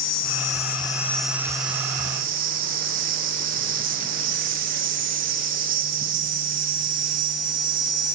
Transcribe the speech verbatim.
(no speech)